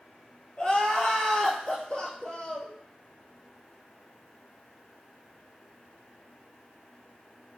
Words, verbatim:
(no speech)